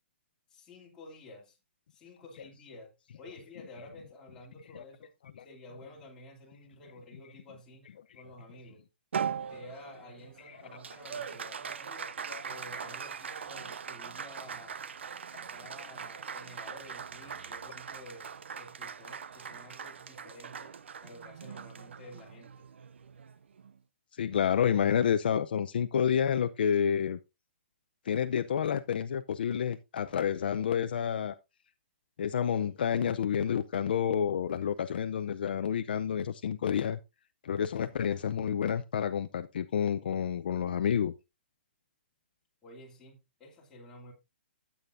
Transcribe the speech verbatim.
Cinco días, cinco o seis días. Oye, fíjate, ahora pens- hablando sobre eso, sería bueno también hacer un recorrido tipo así con los amigos. Sea allá en Santa Marta, donde sería conocido, o algo así como Sevilla, acá en Nevado del Sur, que otro tipo de, de excursiones que son algo diferente a lo que hace normalmente la gente. Sí, claro, imagínate, son son cinco días en los que tienes de todas las experiencias posibles atravesando esa, esa montaña, subiendo y buscando las locaciones donde se van ubicando en esos cinco días. Creo que son experiencias muy buenas para compartir con, con, con los amigos. Oye, sí, esa sería una muy